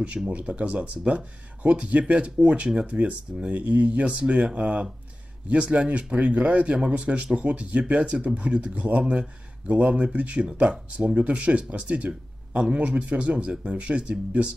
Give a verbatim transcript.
случае может оказаться, да? Ход е пять очень ответственный, и если, а, если они же проиграют, я могу сказать, что ход е пять это будет главная, главная причина. Так, слон бьет эф шесть, простите. А, ну может быть ферзем взять на эф шесть и без